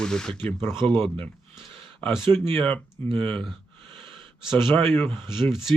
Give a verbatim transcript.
буде таким прохолодним. А сьогодні я е, сажаю живці